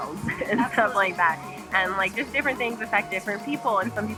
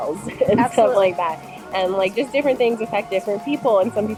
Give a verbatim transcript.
and Absolutely. Stuff like that. And like just different things affect different people, and some people